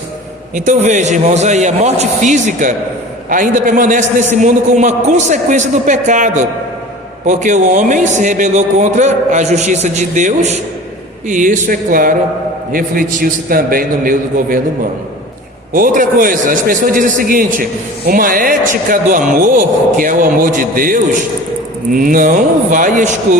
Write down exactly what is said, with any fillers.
Então veja, irmãos, aí a morte física ainda permanece nesse mundo como uma consequência do pecado, porque o homem se rebelou contra a justiça de Deus, e isso, é claro, refletiu-se também no meio do governo humano. Outra coisa, as pessoas dizem o seguinte: uma ética do amor, que é o amor de Deus, não vai excluir